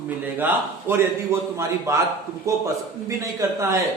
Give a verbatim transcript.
मिलेगा। और यदि वो तुम्हारी बात तुमको पसंद भी नहीं करता है